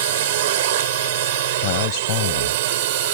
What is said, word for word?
My eyes follow you.